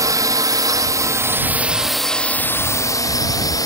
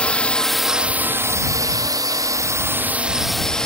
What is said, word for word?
(no speech)